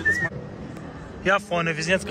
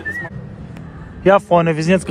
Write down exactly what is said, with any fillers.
Ja, Freunde, wir sind jetzt